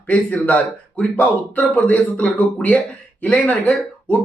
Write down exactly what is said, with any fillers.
பேசியிருந்தார். குறிப்பா உத்தரப்பிரதேசத்தில் இருக்கக்கூடிய இளைஞர்கள்